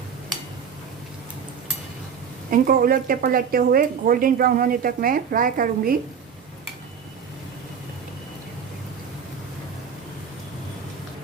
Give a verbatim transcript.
इनको उलटते पलटते हुए golden brown होने तक मैं फ्राई करूंगी।